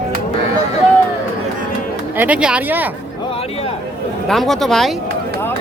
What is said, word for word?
এটা কি আরিয়া? দাম কত ভাই?